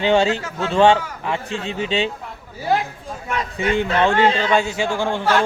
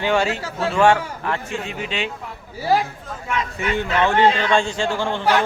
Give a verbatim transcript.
जानेवारी बुधवार आजची जी बीट आहे श्री माऊली एंटरप्राइजेस या दुकानापासून